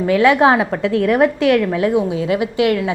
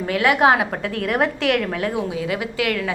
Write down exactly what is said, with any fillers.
மிளகானப்பட்டது இருபத்தேழு மிளகு உங்கள் இருபத்தேழு